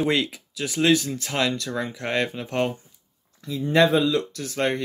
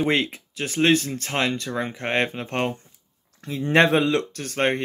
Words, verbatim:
week, just losing time to Remco Evenepoel. He never looked as though he